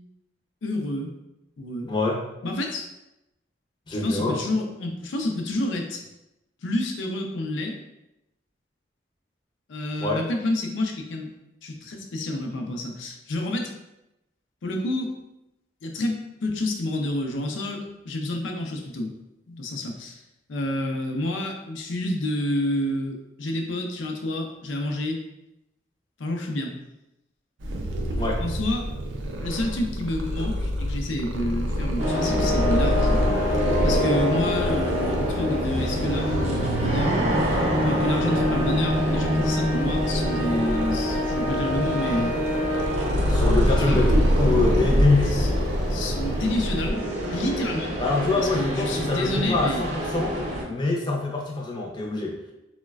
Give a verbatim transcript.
heureux ou, heu Ouais. bah, en fait, je C'est pense qu'on peut bien. toujours on je pense on peut toujours être plus heureux qu'on ne l'est. Heu, mais Ouais. après le problème, c'est que moi je suis quelqu'un je suis très spécial, en vrai, par rapport à ça. Genre, en fait, pour le coup, il y a très peu de choses qui me rendent heureux. Genre, en soi, j'ai besoin de pas grand-chose plutôt, dans ce sens-là. Heu, moi, il suffit juste de j'ai des potes, j'ai un toit, j'ai à manger, franchement, je suis bien. Ouais. En soi, le seul truc qui me manque et que j'essaie de faire le plus possible, c'est de l'argent. Parce que moi, le truc de est-ce que l'argent fait le bonheur? Enfin, que l'argent te fait le bonheur, les gens qui disent ça pour moi sont des s je veux pas dire le mot, mais Ce sont des personnes de ou des délices. sont délusionnels, littéralement. Alors, tu vois, moi, je me dis que ça ne le fait Désolé, pas à cent mais pour cent, mais ça en fait partie forcément, tu es obligé.